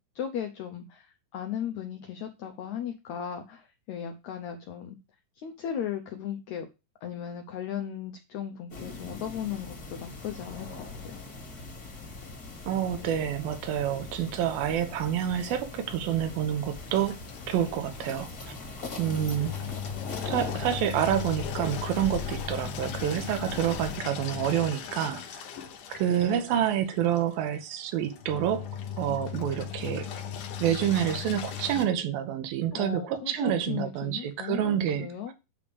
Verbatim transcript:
그쪽에 좀 아는 분이 계셨다고 하니까 예 약간의 좀 힌트를 그분께 아니면은 관련 직종분께 좀 얻어보는 것도 나쁘지 않을 것 같아요. 어 네 맞아요. 진짜 아예 방향을 새롭게 도전해 보는 것도 좋을 것 같아요. 음 사 사실 알아보니까 뭐 그런 것도 있더라고요. 그 회사가 들어가기가 너무 어려우니까 그 회사에 들어갈 수 있도록 어 뭐 이렇게 레주메를 쓰는 코칭을 해 준다든지 인터뷰 어 코칭을 해 어떤 준다든지 중에죠? 어 그런 게 있어요?